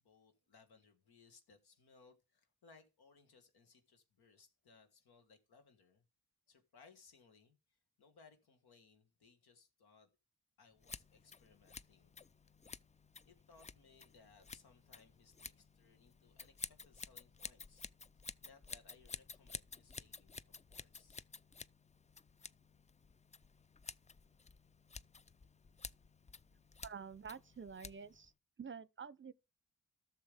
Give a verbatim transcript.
both lavender breeze that smelled like oranges and citrus bursts that smelled like lavender. Surprisingly, nobody complained, they just thought I was experimenting. It taught me that sometimes mistakes turn into unexpected selling points. Not that I recommend mismaking, of course. Well, that's hilarious, but oddly